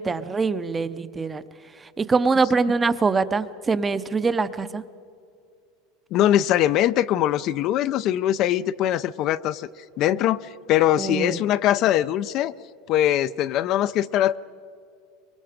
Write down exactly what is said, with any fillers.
terrible, literal. ¿Y cómo uno prende una fogata? ¿Se me destruye la casa? No necesariamente, como los iglúes, los iglúes ahí te pueden hacer fogatas dentro, pero si es una casa de dulce, pues tendrás nada más que estar